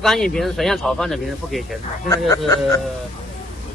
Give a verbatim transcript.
干预别人随便炒饭的，别人不给钱的，现在就是